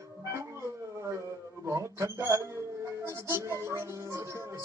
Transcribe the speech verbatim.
बहुत ठंडा है ये।